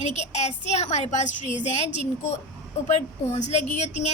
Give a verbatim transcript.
यानी कि ऐसे हमारे पास ट्रीज़ हैं जिनको ऊपर कोन्स लगी होती हैं।